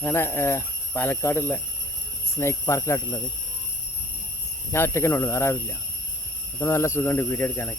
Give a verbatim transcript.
അങ്ങനെ പാലക്കാടുള്ള സ്നേക്ക് പാർക്കിലായിട്ടുള്ളത്. ഞാൻ ഒറ്റക്കന്നെ ഉള്ളൂ, വേറെ ആരുമില്ല. അപ്പോൾ നല്ല സുഖമുണ്ട് വീഡിയോ എടുക്കാനൊക്കെ.